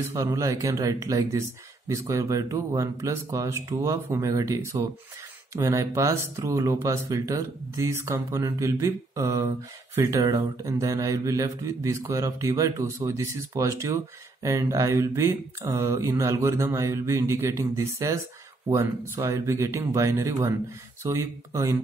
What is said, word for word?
this formula I can write like this: b square by two one plus cos two of omega t. So when I pass through low pass filter, this component will be uh, filtered out, and then I will be left with b square of t by two. So this is positive, and I will be uh, in algorithm I will be indicating this as one, so I will be getting binary one. So if uh, in